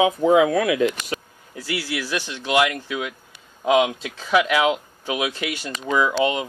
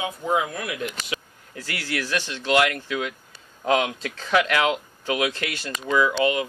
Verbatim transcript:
off where I wanted it. So as easy as this is gliding through it, um, to cut out the locations where all of